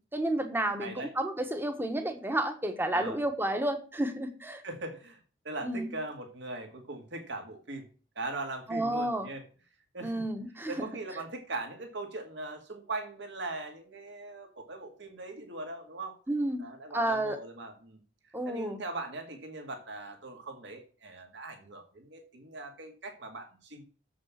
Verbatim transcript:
Cái nhân vật nào mình Hay cũng có đấy. một cái sự yêu quý nhất định với họ, kể cả là lúc Ờ. yêu quái luôn. Tức là thích, Ừm. ơ, một người cuối cùng thích cả bộ phim, cả đoàn làm phim luôn Ồ! nhá. Ừm. Rồi có khi là còn thích cả những cái câu chuyện, ờ, xung quanh bên lề những cái của cái bộ phim đấy chứ đùa đâu, đúng không? Ừm, Đó, đã gọi là hâm ờ. mộ rồi mà, ừm. Ừ. Thế nhưng theo bạn nhá, thì cái nhân vật, à, Tôn Ngộ Không đấy, ờ, đã ảnh hưởng đến cái tính, a cái cách mà bạn suy